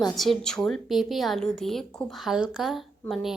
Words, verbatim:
মাছের ঝোল পেঁপে আলু দিয়ে খুব হালকা মানে